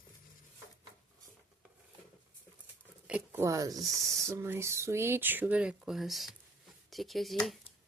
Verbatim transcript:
एक्वाज, my sweet sugar एक्वाज, ठीक है जी।